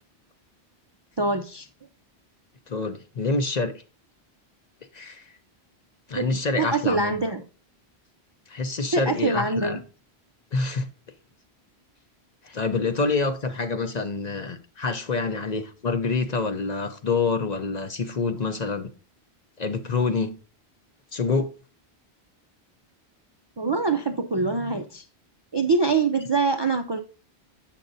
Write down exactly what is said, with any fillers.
إيطالي. ايطالي ليه مش شرقي؟ مع ان الشرقي احلى الأكل اللي عموما. عندنا. بحس الأكل الشرقي اللي عندنا. احلى. طيب الايطالي ايه اكتر حاجه مثلا آه، حشو يعني عليها مارجريتا ولا خضار ولا سي فود مثلا؟ آه، بيبروني، سجق. والله أنا بحب كله، أنا عادي. ادينا أي بيتزا أنا هاكل.